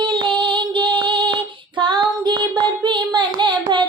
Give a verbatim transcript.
लेंगे, खाऊंगी बर्फी मन भर